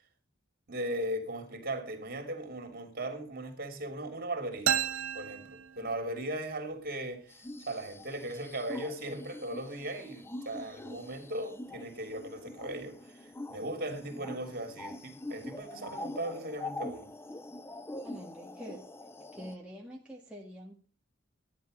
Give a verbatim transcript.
De, ¿cómo explicarte? Imagínate mo- montar un- como una especie, una, una barbería, por ejemplo. Que la barbería es algo que, o sea, a la gente le crece el cabello siempre, todos los días, y, o sea, en algún momento tiene que ir a cortarse el cabello. Me gusta este tipo de negocios así. Estoy, estoy pensando en montar seriamente uno. Bueno, Enrique, créeme que serían